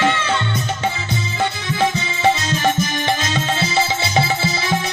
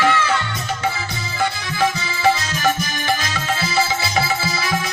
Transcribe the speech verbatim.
(no speech)